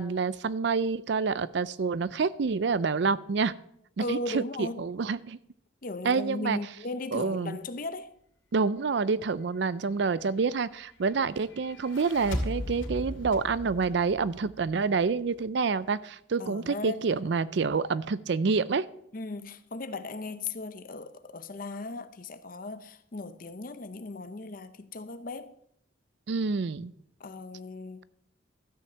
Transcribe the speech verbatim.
là săn mây coi là ở Tà Xùa nó khác gì với ở Bảo Lộc nha. Đấy, Ừ kiểu đúng rồi. kiểu vậy. Kiểu Ê lần nhưng mà mình nên đi ừ, thử một lần cho biết ấy. đúng rồi, đi thử một lần trong đời cho biết ha. Với lại cái cái không biết là cái cái cái đồ ăn ở ngoài đấy, ẩm thực ở nơi đấy như thế nào ta. Tôi Ở cũng thích cái ha. kiểu mà kiểu ẩm thực trải nghiệm ấy. Ừ. Không biết bạn đã nghe chưa thì ở ở Sơn La á, thì sẽ có nổi tiếng nhất là những cái món như là thịt trâu gác bếp, Ừ. ờ,